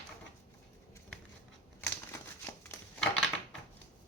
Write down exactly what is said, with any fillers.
(no speech)